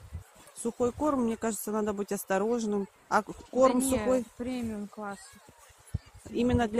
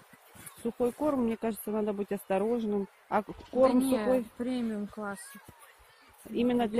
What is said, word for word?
Сухой корм, мне кажется, надо быть осторожным. А корм да нет, сухой? Премиум класс. Именно для